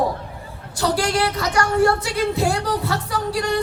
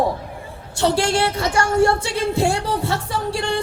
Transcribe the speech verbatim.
적에게 가장 위협적인 대북 확성기를